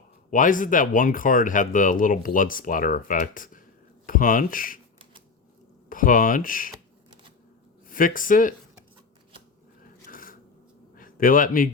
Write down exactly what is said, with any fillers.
Why is it that one card had the little blood splatter effect? Punch. Punch. Fix it. They let me